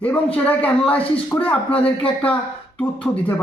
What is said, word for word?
এবং সেটাকে অ্যানালাইসিস করে আপনাদেরকে একটা তথ্য দিতে পারি।